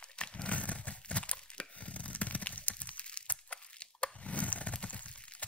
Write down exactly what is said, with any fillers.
(no speech)